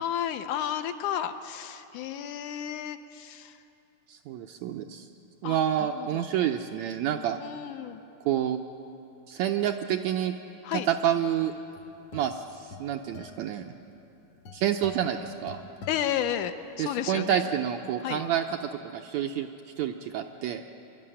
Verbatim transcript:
はい、ああ、あれか。へえ。そうですそうです。あ、なるは、ほど。面白いですね。なんか、うーん。こう、戦略的にはい。戦う、まあ、すなんて言うんですかね、戦争じゃないですか。ええええええ、で、そうそこにですよね。対してのこう考はい。え方とかが一人ひ一人違って